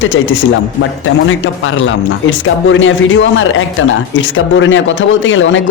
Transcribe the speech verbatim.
চাইতেছিলাম, but তেমন একটা পারলাম না। ইটস কাপ বোর্ড নিয়ে ভিডিও আমার একটা না, ইটস কাপ বোর্ড নিয়ে কথা বলতে গেলে অনেক